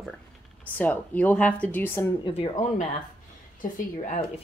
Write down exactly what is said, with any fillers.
So you'll have to do some of your own math to figure out if